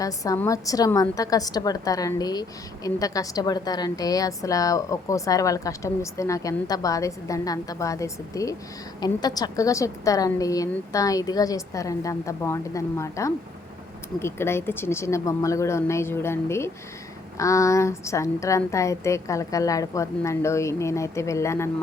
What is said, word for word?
సంవత్సరం అంతా కష్టపడతారండి. ఎంత కష్టపడతారంటే అసలు ఒక్కోసారి వాళ్ళ కష్టం చూస్తే నాకు ఎంత బాధేసిద్ది అంటే అంత బాధేసిద్ది. ఎంత చక్కగా చెప్తారండి, ఎంత ఇదిగా చేస్తారంటే అంత బాగుంటుంది అనమాట. ఇంక ఇక్కడైతే చిన్న చిన్న బొమ్మలు కూడా ఉన్నాయి చూడండి. సెంటర్ అంతా అయితే కలకల్లాడిపోతుందండి. నేనైతే వెళ్ళాను అనమాట.